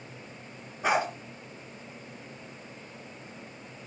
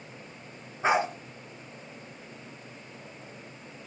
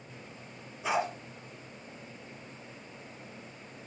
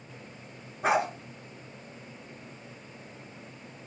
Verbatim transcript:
(no speech)